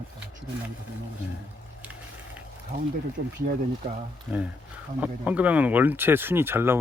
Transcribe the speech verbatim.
죽은 나무도 내놓고 네. 가운데를 좀 비워야 되니까 네. 황금향은 원체 순이 잘 나오는